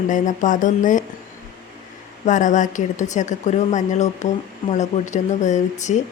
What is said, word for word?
ഉണ്ടായിരുന്നു. അപ്പോൾ അതൊന്ന് വറവാക്കിയെടുത്തു. ചക്കക്കുരു മഞ്ഞളും ഉപ്പും മുളക് ഇട്ടിട്ടൊന്ന് വേവിച്ച്